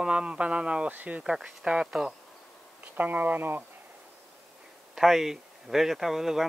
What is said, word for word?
ロマンバナナを収穫した後、北側のタイベジタブルバナナ